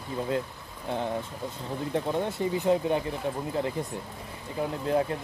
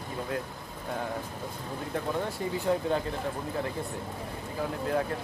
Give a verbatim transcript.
কীভাবে সহযোগিতা করা যায় সেই বিষয়ে বেরাকের একটা ভূমিকা রেখেছে। এই কারণে বেরাকের